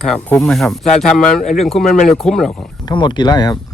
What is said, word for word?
ครับคุ้มไหมครับถ้าทำมาเรื่องคุ้มมันไม่ได้คุ้มหรอกทั้งหมดกี่ไร่ครับ